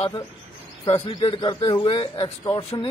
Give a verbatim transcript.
facilitate करते हुए extortion